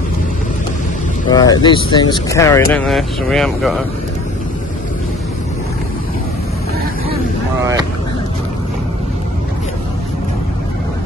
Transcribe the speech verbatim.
Right, these things carry, don't they? So we haven't got to. Right.